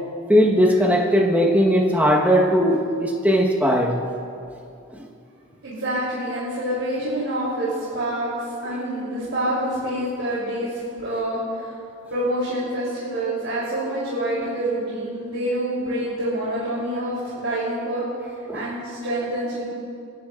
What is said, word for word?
feel disconnected, making it harder to stay inspired. Exactly, and celebration in office sparks. I mean, the spark the space birthdays, uh, promotion festivals add so much joy to the routine. They do break the monotony of daily work and strengthens